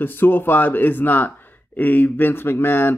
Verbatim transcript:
The two oh five is not a Vince McMahon